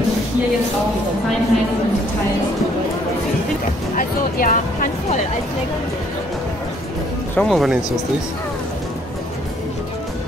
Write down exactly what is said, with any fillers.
Hier jetzt auch diese Feinheiten und Details. Also ja, handvoll als Lego. Schau mal, Vanessa, was das ist.